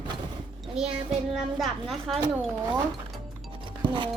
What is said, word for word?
เรียงเป็นลำดับนะคะหนูหนู